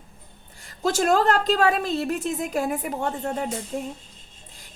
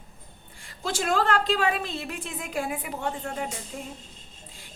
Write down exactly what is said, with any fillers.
कुछ लोग आपके बारे में ये भी चीज़ें कहने से बहुत ज़्यादा डरते हैं